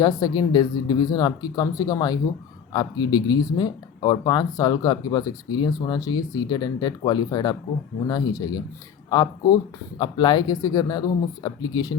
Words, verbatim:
या second division आपकी कम से कम आई हो आपकी डिग्रीज़ में, और पाँच साल का आपके पास एक्सपीरियंस होना चाहिए। सीटेट एंड टेट क्वालिफाइड आपको होना ही चाहिए। आपको अप्लाई कैसे करना है, तो हम उस एप्लीकेशन